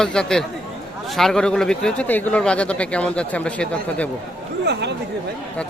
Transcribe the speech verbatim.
জাতের ষাঁড় গরুগুলো বিক্রি হচ্ছে, তো এগুলোর বাজার দরটা কেমন যাচ্ছে আমরা সেই তথ্য দেবো।